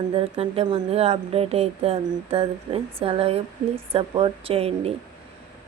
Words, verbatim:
అందరికంటే ముందుగా అప్డేట్ అయితే ఉంటుంది ఫ్రెండ్స్. అలాగే ప్లీజ్ సపోర్ట్ చేయండి.